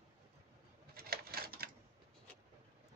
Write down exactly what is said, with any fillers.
(no speech)